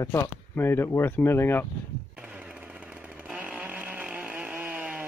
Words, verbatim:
I thought made it worth milling up.